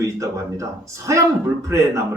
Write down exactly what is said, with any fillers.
있다고 합니다. 서양 물프레 나무를